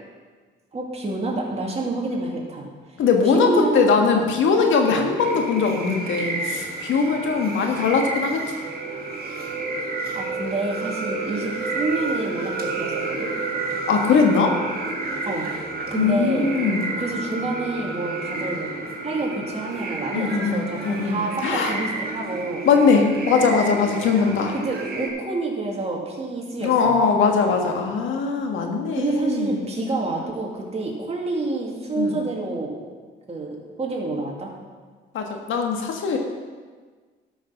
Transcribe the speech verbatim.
어, 비 오나? 나, 다시 한번 확인해 봐야겠다. 근데 모나코 때 나는 비 오는 경기 한 번도 본 적 없는데 비 오면 좀 많이 달라지긴 하겠지. 아 근데 사실 이십삼 년에 모나코에 비었었거든. 아 그랬나? 어. 근데 음. 그래서 중간에 뭐 다들 타이어 교체하냐고 많이 있어서 저는 다 싹 다 비슷비슷 하고. 맞네. 맞아 맞아 맞아 기억난다. 근데 오콘이 그래서 피쓰였어. 어, 어 맞아 맞아. 아 맞네. 근데 사실 비가 와도 그때 퀄리 순서대로 음. 그 포디움 올라갔다? 맞아. 난 사실